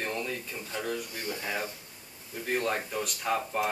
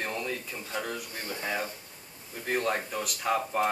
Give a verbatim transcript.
The only competitors we would have would be like those top five.